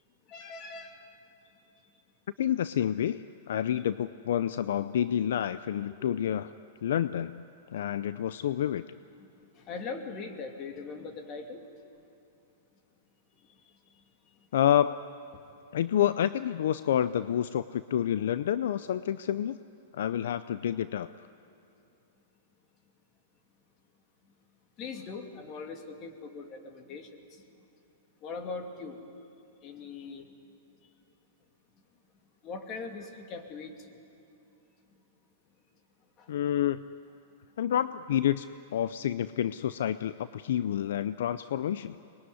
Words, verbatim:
I feel the same way. I read a book once about daily life in Victoria, London, and it was so vivid. I'd love to read that. Do you remember the title? Uh, it was, I think it was called The Ghost of Victorian London or something similar. I will have to dig it up. Please do. I'm always looking for good recommendations. What about you? Any. What kind of history captivates you? Hmm. I'm drawn to periods of significant societal upheaval and transformation.